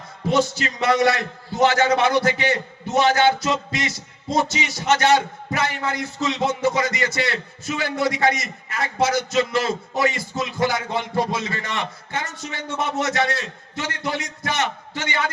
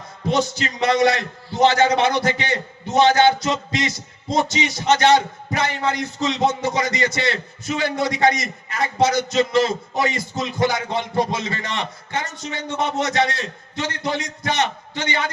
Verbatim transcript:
পশ্চিম বাংলায় দু হাজার বারো থেকে দু হাজার চব্বিশ পঁচিশ হাজার প্রাইমারি স্কুল বন্ধ করে দিয়েছে। শুভেন্দু অধিকারী একবারের জন্য ওই স্কুল খোলার গল্প বলবে না, কারণ শুভেন্দু বাবুও জানে যদি দলিতটা যদি